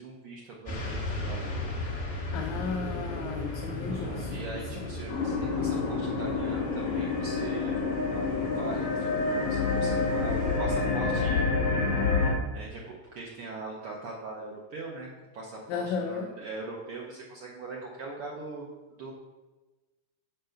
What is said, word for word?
um visto agora Ah, você entendeu. E aí, tipo, se você tem passaporte italiano também, você vai, você consegue o passaporte, é, que é porque eles têm a, o tratado europeu, né? O passaporte Aham. é europeu, você consegue morar em qualquer lugar do, do